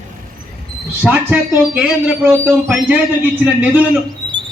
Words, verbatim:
సాక్షాత్తు కేంద్ర ప్రభుత్వం పంచాయతీలకు ఇచ్చిన నిధులను